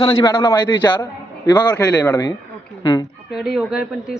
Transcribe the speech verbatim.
मॅडमला माहिती विचार विभागावर खेळली आहे मॅडम ही. आपल्याकडे योगा आहे पण ती